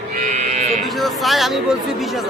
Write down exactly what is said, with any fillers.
চব্বিশ হাজার চাই, আমি বলছি বিশ হাজার।